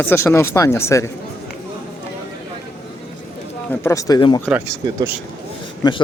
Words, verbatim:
Це ще не остання серія. Ми просто йдемо краківською, тож